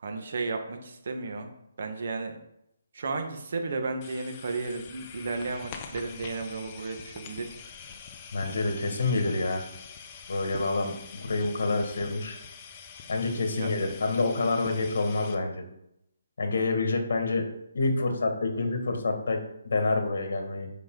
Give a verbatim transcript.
Hani şey yapmak istemiyor. Bence yani şu an gitse bile bence yeni kariyerim, ilerleyen vakitlerinde yine bunu buraya düşebilir. Bence de kesin gelir ya. Böyle bir adam burayı bu kadar sevmiş. Bence kesin Ya, gelir. Hem de o kadar da geç olmaz bence. Ya gelebilecek bence ilk fırsatta, ikinci fırsatta dener buraya gelmeyi.